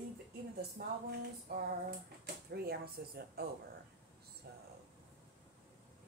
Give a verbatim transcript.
Even the small ones are three ounces and over. So